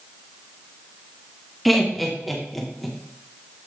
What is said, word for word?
(no speech)